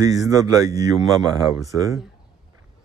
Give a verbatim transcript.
It's not like your mama house, huh? Yeah.